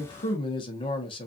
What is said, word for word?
improvement is enormous.